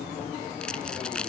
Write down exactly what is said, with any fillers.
(no speech)